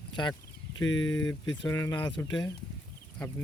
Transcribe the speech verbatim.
চাকরির পিছনে না ছুটে আপনি